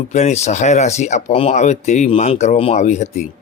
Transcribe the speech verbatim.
રૂપિયાની સહાય રાશિ આપવામાં આવે તેવી માંગ કરવામાં આવી હતી।